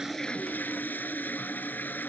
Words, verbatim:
(no speech)